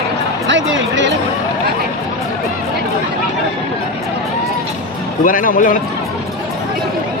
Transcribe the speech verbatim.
उभा राहा ना मुलं म्हणत